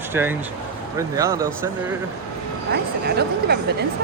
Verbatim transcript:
Exchange. We're in the Arndale Centre. Nice, and I don't think I've ever been inside.